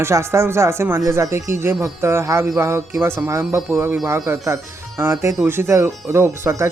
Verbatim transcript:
शास्त्रानुसार असे मानले जाते की जे भक्त हा विवाह किंवा समारंभपूर्वक विवाह करतात ते तुळशीचे रोप स्वतः